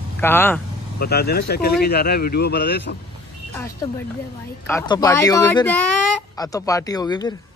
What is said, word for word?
कहाँ बता देना, क्या क्या लेके जा रहा है, वीडियो बता दे सब। आज तो बर्थडे भाई, आज तो पार्टी होगी फिर, आज तो पार्टी होगी फिर।